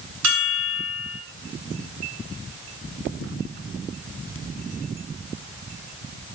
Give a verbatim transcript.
(no speech)